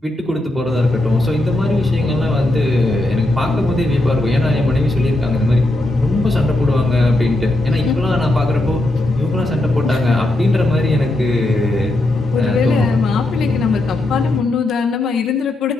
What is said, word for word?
விட்டு குடுத்து போறதா இருக்கட்டும். ஸோ இந்த மாரி விஷயங்கள்லாம் வந்து எனக்கு பார்க்கும்போதே வியப்பா இருக்கும். ஏன்னா என் மனைவி சொல்லியிருக்காங்க இந்த மாரி ரொம்ப சண்ட போடுவாங்க அப்டின்ட்டு. ஏன்னா இப்பலாம் நான் பார்க்குறப்போ இவங்கலாம் சண்ட போட்டாங்க அப்டின்ற மாரி எனக்கு அ ஒருவேள தோணும். மாப்பிள்ளைக்கு நம்ம தப்பான முன்னுதாரணமா இருந்துற கூட